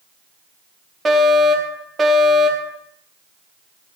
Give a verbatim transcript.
(no speech)